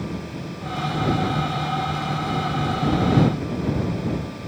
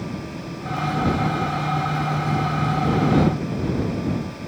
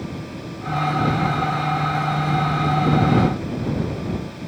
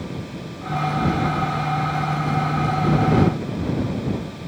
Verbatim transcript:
(no speech)